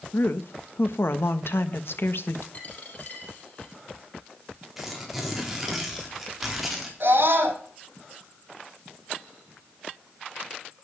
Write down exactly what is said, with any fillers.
Ruth, who for a long time had scarcely...